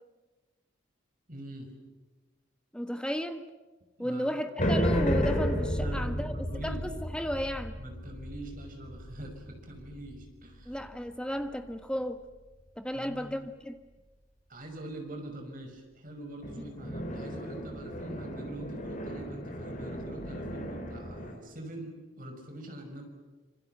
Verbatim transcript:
إمم. متخيّل؟ وإن واحد لأ. قتله ودفنه في الشقة لأ، عندها، بس كانت قصّة قولي حلوة يعني. ما تكمّليش لأ عشان أنا باخاف ما تكمّليش. لأ سلامتك من الخوف، تخيّل قلبك إمم. جامد كده. عايز أقول لِك برضه طَب ماشي، حلو برضه ذوقِك عجبني، عايز أقول لِك طَب على فيلم أجنبي اللي هو أنتِ اتفرّجتِ عليه يبقى أنتِ فاهماه، أنا اتفرّجت على فيلم بتاع seven والّا ما بتتفرّجيش على أجنبي؟